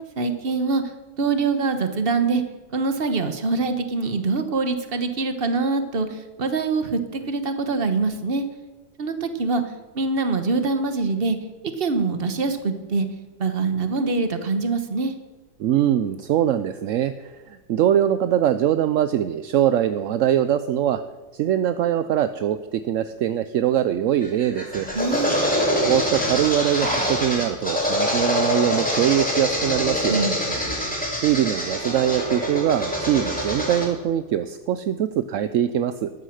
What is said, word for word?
最近は同僚が雑談でこの作業を将来的にどう効率化できるかなと話題を振ってくれたことがありますね。その時はみんなも冗談交じりで意見も出しやすくって場が和んでいると感じますね。うん、そうなんですね。同僚の方が冗談交じりに将来の話題を出すのは、自然な会話から長期的な視点が広がる良い例です。こうした軽い話題がきっかけになると、真面目な内容も共有しやすくなりますよ。日々の雑談や工夫がチーム全体の雰囲気を少しずつ変えていきます。